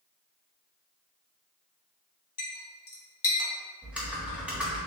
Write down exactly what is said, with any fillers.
(no speech)